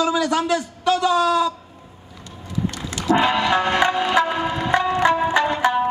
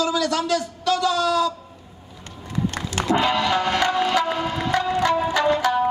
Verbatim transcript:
ルメネさんです。どうぞ。